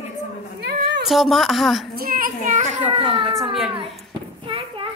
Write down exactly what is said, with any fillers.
Co ma? Aha. Takie okrągłe, co mieli.